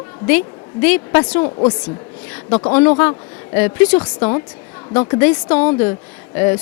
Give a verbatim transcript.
des, des patients aussi. Donc on aura euh, plusieurs stands, donc des stands euh,